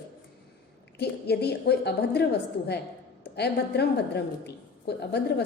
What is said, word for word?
कि यदि कोई अभद्र वस्तु है तो अभद्रम भद्रम इति, कोई अभद्र